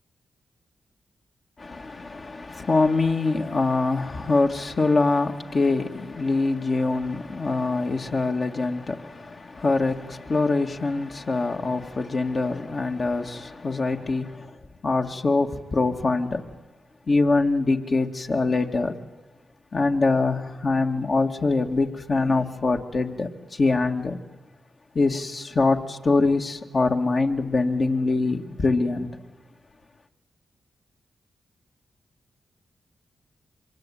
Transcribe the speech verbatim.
For me, uh, Ursula K. Le Guin uh, is a legend. Her explorations uh, of gender and uh, society are so profound, even decades uh, later. And uh, I'm also a big fan of uh, Ted Chiang. His short stories are mind bendingly brilliant.